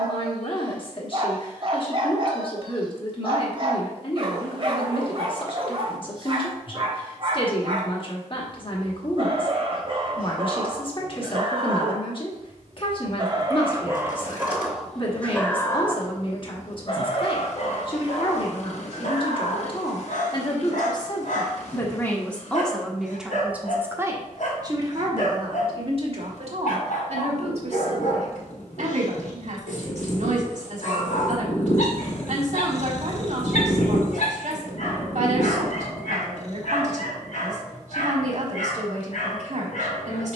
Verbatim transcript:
My word, said she, I should not have supposed that my opinion of anyone could have admitted of such a difference of conjecture, steady and matter-of-fact as I may call myself. Why was she to suspect herself of another motive? Captain Wentworth must be a so. But the reins also of mere trifles was his claim. She would hardly allow him to drive at all, and her boots were so high. But the rein was also of mere trifles was his claim. She would hardly allow it even to drop at all, and her boots were so thick. Everybody has the taste in noises as well as other motives, and sounds are quite obnoxious or most distressing by their sort rather than their quantity. She found the others still waiting for the carriage, and Mister